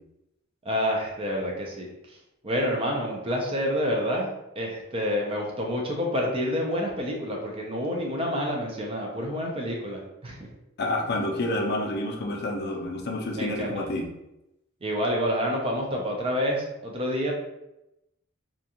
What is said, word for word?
Ah, de verdad que sí. Bueno, hermano, un placer de verdad. Este, me gustó mucho compartir de buenas películas, porque no hubo ninguna mala mencionada, puras buenas películas. Ah, cuando quiera, hermano, seguimos conversando. Me gusta mucho el Me cine así como a encanta. ti. Igual, igual, ojalá nos podamos topar otra vez, otro día.